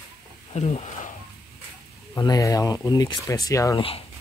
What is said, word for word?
Aduh, mana ya yang unik spesial nih?